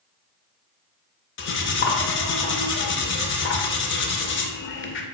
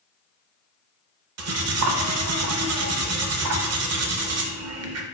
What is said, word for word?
(no speech)